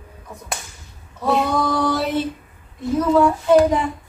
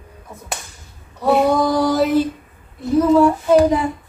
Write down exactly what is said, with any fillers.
Ôi, yêu mà em nè.